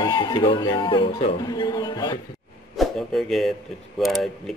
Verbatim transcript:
Sisigaw Mendoza. Don't forget to subscribe, click